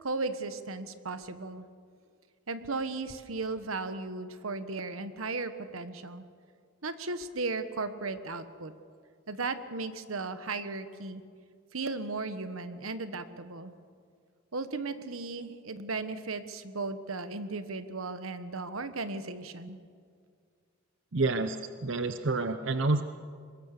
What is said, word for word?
coexistence possible. Employees feel valued for their entire potential, not just their corporate output. That makes the hierarchy feel more human and adaptable. Ultimately, it benefits both the individual and the organization. Yes, that is correct. And also